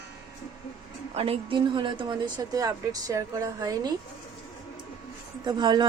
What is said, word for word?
অনেক দিন হলো তোমাদের সাথে আপডেট শেয়ার করা হয়নি, তো ভাবলাম